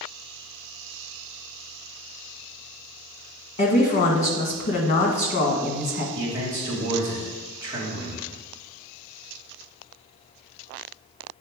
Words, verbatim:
Every Frondist must put a knot of straw in his hat. He advanced towards it, trembling.